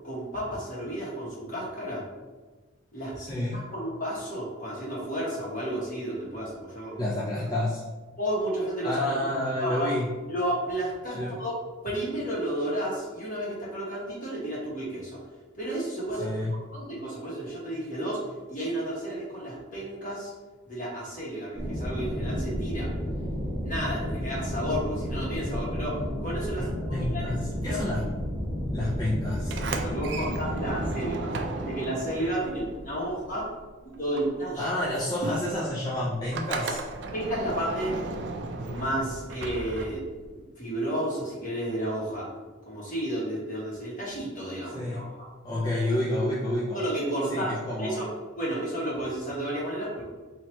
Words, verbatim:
con papas servidas con su cáscara, las sacás Sí, con un vaso, con haciendo fuerza o algo así, donde puedas apoyarlo. las aplastás. O mucha gente lo hace con Ah, lo papas, vi. lo aplastás Lo- todo, primero lo dorás y una vez que está crocantito le tirás tuco y queso. Pero eso se puede hacer con un Sí. montón de cosas, por eso yo te dije dos, y hay una tercera que es con las pencas de la acelga, que es algo que en general se tira. Nada, tiene que dar sabor, porque si no, no tiene sabor, pero con eso las Las pencas. ¿Qué son las, las pencas? Vos cortás la acelga, de que la acelga tiene una hoja y todo el tallo. Ah, las hojas esas se llaman pencas. Esta es la parte más eh, fibrosa, si querés, de la hoja. Como si, donde, de donde se el tallito, digamos. Sí. Ok, ubico, ubico, ubico. Todo lo que cortás, sí, que es como... eso, bueno, eso lo podés hacer de varias maneras, pero